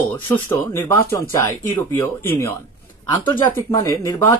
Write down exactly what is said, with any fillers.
সুষ্ঠু নির্বাচন চায় ইউরোপীয় ইউনিয়ন। আন্তর্জাতিক মানের নির্বাচন